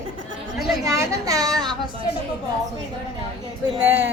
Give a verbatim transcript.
പിന്നെ